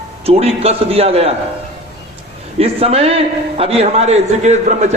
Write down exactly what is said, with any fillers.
चूड़ी कस दिया गया है। इस समय अभी हमारे ऋषिकेश ब्रह्मचारी